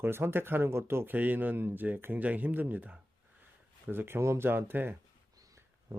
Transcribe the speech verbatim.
그걸 선택하는 것도 개인은 이제 굉장히 힘듭니다. 그래서 경험자한테